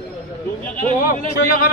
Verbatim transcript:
Doğum